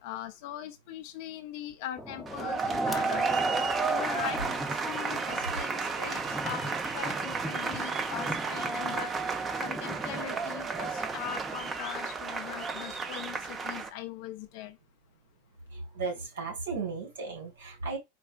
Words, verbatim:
Uh, so especially in the uh, temples and uh, in the right experience, like uh, sometimes it feel uh, uh, contemplative, a stark contrast to the bustling cities I visited. That's fascinating. I